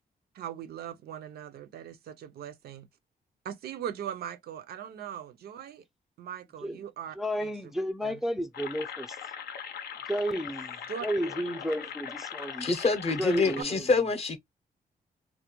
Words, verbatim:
how we love one another. That is such a blessing. I see where Joy Michael, I don't know. Joy Michael, Joy, you are Joy, Joy Instagram. Michael is below first. Joy is Joy, Joy is being joyful this morning. She said we Joy is didn't. She below. said when she